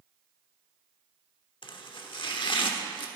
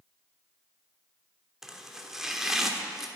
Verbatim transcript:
(no speech)